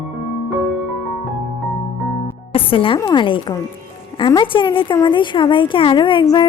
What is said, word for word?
আসসালামু আলাইকুম। আমার চ্যানেলে তোমাদের সবাইকে আরও একবার